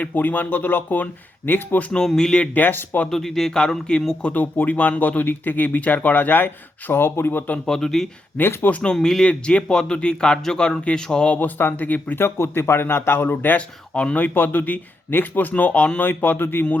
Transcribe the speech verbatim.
পরিমাণগত লক্ষণ। নেক্সট প্রশ্ন, মিলের ড্যাশ পদ্ধতিতে কারণকে মুখ্যত পরিমাণগত দিক থেকে বিচার করা যায়, সহ পরিবর্তন পদ্ধতি। নেক্সট প্রশ্ন, মিলের যে পদ্ধতি কার্যকারণকে সহ অবস্থান থেকে পৃথক করতে পারে না তা হলো ড্যাশ, অন্যয় পদ্ধতি। নেক্সট প্রশ্ন, অন্যয় পদ্ধতি মূল